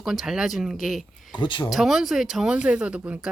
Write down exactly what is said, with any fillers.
무조건 잘라주는 게 그렇죠. 정원소에 정원소에서도 보니까